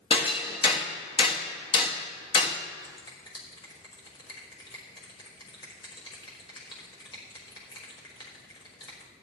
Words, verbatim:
(no speech)